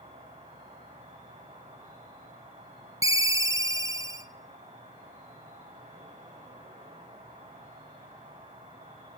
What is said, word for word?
(no speech)